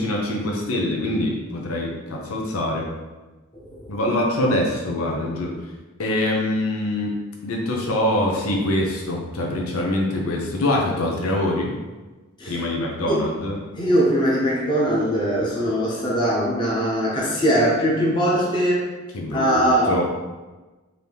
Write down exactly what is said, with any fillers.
fino a cinque stelle, quindi potrei cazzo alzare. Lo faccio adesso, guarda, giuro. Ehm, detto ciò, sì, questo, cioè principalmente questo. Tu hai fatto altri lavori prima di McDonald's? Io prima di McDonald's sono stata una cassiera più più volte. Che brutto.